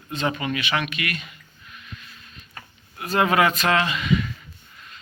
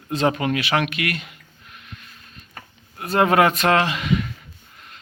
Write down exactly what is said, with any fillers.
zapłon mieszanki zawraca